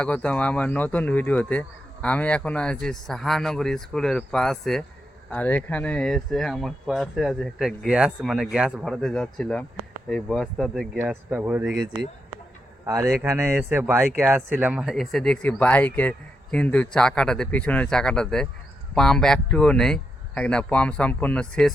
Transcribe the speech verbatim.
স্বাগতম আমার নতুন ভিডিওতে। আমি এখন আছি শাহানগর স্কুলের পাশে, আর এখানে এসে আমার পাশে আছে একটা গ্যাস, মানে গ্যাস ভরাতে যাচ্ছিলাম, এই বস্তাতে গ্যাসটা ভরে রেখেছি। আর এখানে এসে বাইকে আসছিলাম, আর এসে দেখছি বাইকে কিন্তু চাকাটাতে, পিছনের চাকাটাতে পাম্প একটুও নেই, না পাম্প সম্পূর্ণ শেষ